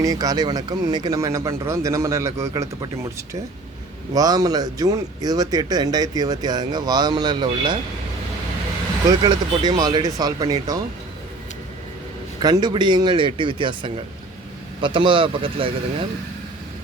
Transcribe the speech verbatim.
இனி காலை வணக்கம். இன்றைக்கி நம்ம என்ன பண்ணுறோம், தினமலரில் கோக்கெழுத்துப்பட்டி முடிச்சுட்டு வாமலர் ஜூன் இருபத்தி எட்டு ரெண்டாயிரத்தி இருபத்தி ஆறுங்க வாமலரில் உள்ள கோக்கெழுத்து போட்டியும் ஆல்ரெடி சால்வ் பண்ணிட்டோம். கண்டுபிடியுங்கள் எட்டு வித்தியாசங்கள் பத்தொன்பதாவது பக்கத்தில் இருக்குதுங்க.